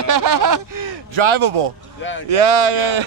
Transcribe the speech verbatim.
Drivable. Yeah, yeah, yeah. yeah.